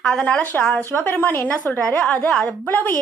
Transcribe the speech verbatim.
அதனால சிவபெருமான் என்ன சொல்றாரு, அது அவ்வளவு